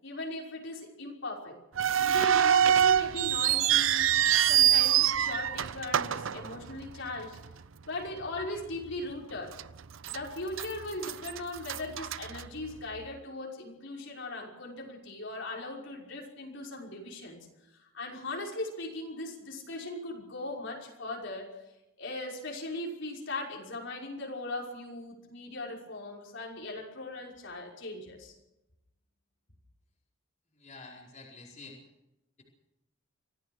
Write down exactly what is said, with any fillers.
even if it is imperfect. It may be noisy, sometimes chaotic or just emotionally charged, but it always deeply rooted. The future will depend on whether this energy is guided towards inclusion or accountability or allowed to drift into some divisions. And honestly speaking, this discussion could go much further, especially if we start examining the role of youth, media reforms, and electoral cha- changes. Yeah, exactly. See,